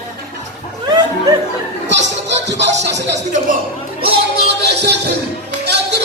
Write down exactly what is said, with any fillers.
Parce que quand tu vas chasser l'esprit de mort, au nom de Jésus,